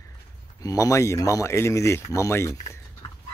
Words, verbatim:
Mama yiyin, mama, elimi değil, mama yiyin.